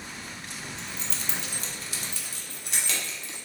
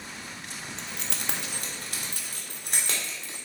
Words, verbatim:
(no speech)